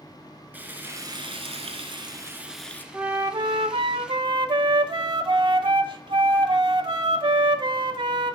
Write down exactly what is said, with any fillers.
(no speech)